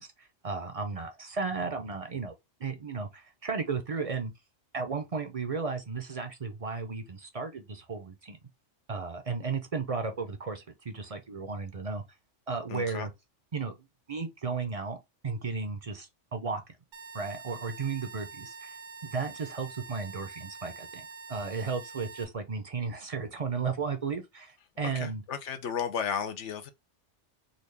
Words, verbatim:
Uh, I'm not sad, I'm not, you know, eh, you know, trying to go through it, and at one point we realized, and this is actually why we even started this whole routine, uh, and and it's been brought up over the course of it too, just like you were wanting to know, uh, Okay. where, you know, me going out and getting just a walk in, right, or or doing the burpees, that just helps with my endorphin spike, I think. Uh, it helps with just, like, maintaining the serotonin level, I believe, Okay. and Okay. The raw biology of it.